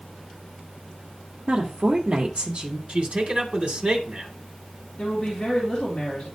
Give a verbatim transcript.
Not a fortnight since you... She's taken up with a snake now. There will be very little merit